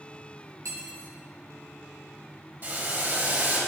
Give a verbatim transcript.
(no speech)